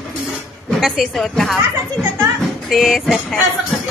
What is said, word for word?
Kasi suot kahapon. Si Sir.